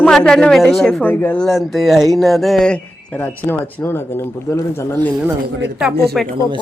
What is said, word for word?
మాట్లాడిన పెట్టేసే ఫోన్ గల్లంతే అయినదే వచ్చిన వచ్చిన నాకు నేను పొద్దుల నుంచి అన్నం తిన్నా నాకు